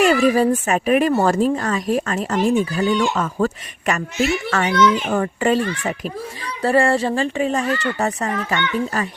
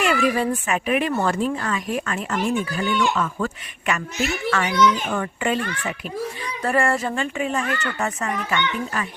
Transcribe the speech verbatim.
Everyone, Saturday morning आहे आणि आम्ही निघालेलो आहोत कॅम्पिंग आणि ट्रेलिंगसाठी. तर जंगल ट्रेल आहे छोटासा आणि कॅम्पिंग आहे.